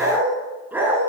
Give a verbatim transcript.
(no speech)